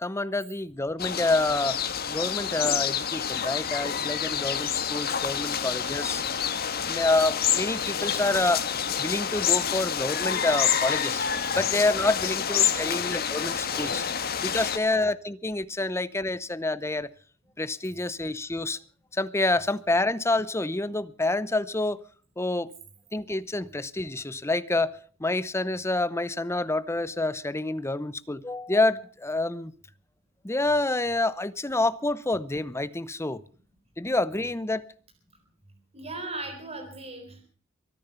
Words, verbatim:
come under the government uh, government uh, education, right? Uh, it's like in government schools, government colleges. Uh, many people are uh, willing to go for government uh, colleges, but they are not willing to study in the government schools because they are thinking it's an, like an, it's an, uh, their prestigious issues. Some pa- some parents also, even though parents also oh, think it's an prestige issues. Like uh, my son is uh, my son or daughter is uh, studying in government school. They are um, they are uh, it's an awkward for them. I think so. Did you agree in that? Yeah, I do agree.